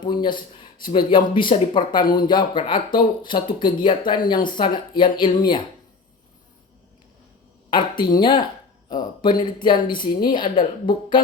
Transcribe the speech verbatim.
punya yang bisa dipertanggungjawabkan atau satu kegiatan yang sangat yang ilmiah. Artinya penelitian di sini adalah bukan